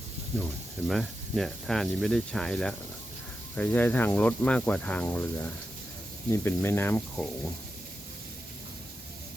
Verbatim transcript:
นู่นเห็นไหมเนี่ยท่านี้ไม่ได้ใช้แล้วไปใช้ทางรถมากกว่าทางเรือนี่เป็นแม่น้ำโขง